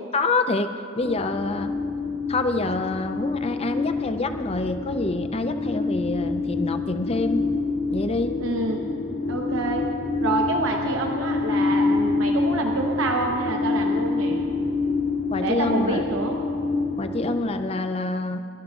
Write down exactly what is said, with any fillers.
có thiệt, bây giờ thôi bây giờ muốn ai ai dắt theo dắt, rồi có gì ai dắt theo thì thì nộp tiền thêm vậy đi. Ừ, ok. Rồi cái quà tri ân á là mày có muốn làm chung tao không hay là tao làm luôn nè? Quà tri ân biết nữa. Quà tri ân là là là